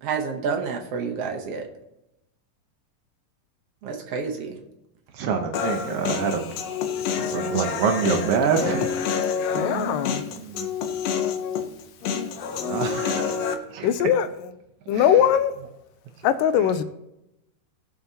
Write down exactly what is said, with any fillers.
hasn't done that for you guys yet. That's crazy. Trying to think, uh, how to like run your back. Yeah. Uh, Is it? No one? I thought it was